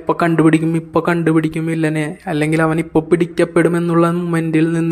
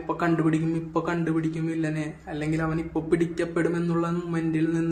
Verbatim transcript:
ഇപ്പൊ കണ്ടുപിടിക്കും ഇപ്പൊ കണ്ടുപിടിക്കും ഇല്ലനെ, അല്ലെങ്കിൽ അവൻ ഇപ്പൊ പിടിക്കപ്പെടുമെന്നുള്ള മൊമെന്റിൽ നിന്ന്